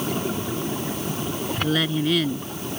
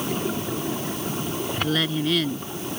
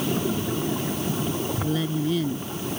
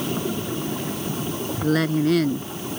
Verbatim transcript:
Let him in.